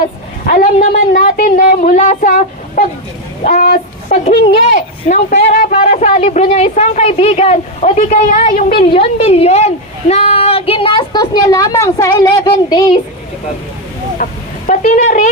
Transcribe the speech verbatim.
Alam naman natin no, mula sa pag, uh, paghingi ng pera para sa libro niya isang kaibigan o di kaya yung milyon-milyon na ginastos niya lamang sa eleven days. Pati na rin